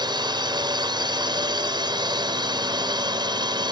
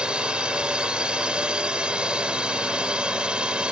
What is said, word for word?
(no speech)